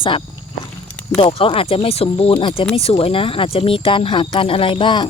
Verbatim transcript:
สับดอกเขาอาจจะไม่สมบูรณ์อาจจะไม่สวยนะอาจจะมีการหักกันอะไรบ้าง